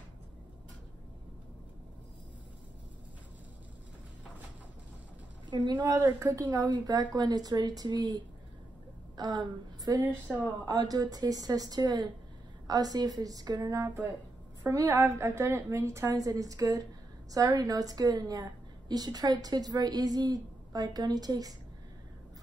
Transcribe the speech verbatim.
And meanwhile they're cooking, I'll be back when it's ready to be um, finished. So I'll do a taste test too, and I'll see if it's good or not. But for me, I've, I've done it many times and it's good. So I already know it's good, and yeah, you should try it too. It's very easy. Like, it only takes